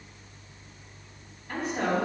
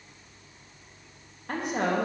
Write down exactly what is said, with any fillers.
And so,